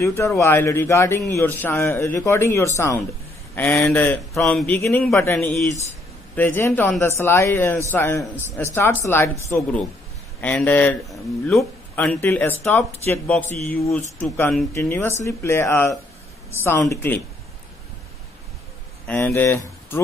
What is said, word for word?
computer while regarding your recording your sound, and uh, from beginning button is present on the slide uh, start slide show group, and uh, loop until a stopped checkbox is used to continuously play a sound clip, and uh,